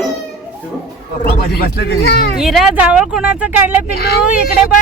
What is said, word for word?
इरा जावळ कोणाचं काढलं पिल्लू इकडे